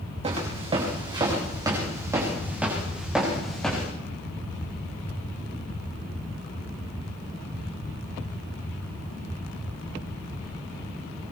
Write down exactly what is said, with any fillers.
(no speech)